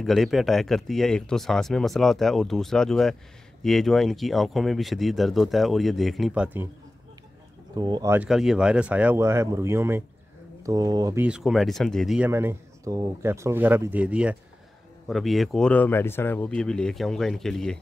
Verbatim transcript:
गले पे अटैक करती है। एक तो सांस में मसला होता है और दूसरा जो है ये जो है इनकी आंखों में भी शदीद दर्द होता है और ये देख नहीं पाती। तो आजकल ये वायरस आया हुआ है मुर्गियों में, तो अभी इसको मेडिसिन दे दी है मैंने, तो कैप्सूल वगैरह भी दे दिया है और अभी एक और मेडिसिन है वो भी अभी लेके आऊँगा इनके लिए।